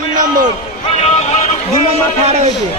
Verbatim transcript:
নম্বর দুই নম্বর খাড়া হয়েছে